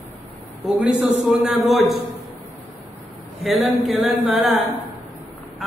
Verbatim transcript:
ઓગણીસો સોળ ના રોજ હેલન કેલર દ્વારા